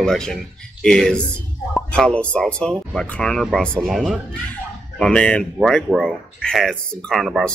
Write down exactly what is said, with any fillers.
collection is Palo Salto by Carner Barcelona. My man Brigro has some Carner Barcelona